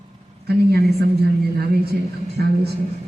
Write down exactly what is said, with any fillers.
કનૈયાને સમજાવીને લાવે છે, ખવડાવે છે.